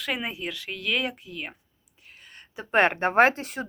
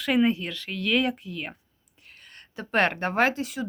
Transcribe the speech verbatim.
не гірший, є як є. Тепер давайте сюди.